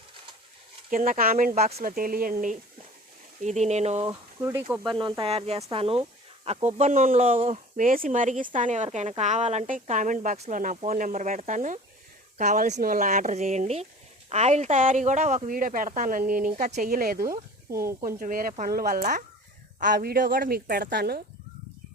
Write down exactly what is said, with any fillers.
కింద కామెంట్ బాక్స్లో తెలియండి. ఇది నేను కురుడి కొబ్బరి నూనె తయారు చేస్తాను. ఆ కొబ్బరి నూనెలో వేసి మరిగిస్తాను. ఎవరికైనా కావాలంటే కామెంట్ బాక్స్లో నా ఫోన్ నెంబర్ పెడతాను, కావాల్సిన వాళ్ళు ఆర్డర్ చేయండి. ఆయిల్ తయారీ కూడా ఒక వీడియో పెడతాను, నేను ఇంకా చెయ్యలేదు కొంచెం వేరే పనుల వల్ల. ఆ వీడియో కూడా మీకు పెడతాను.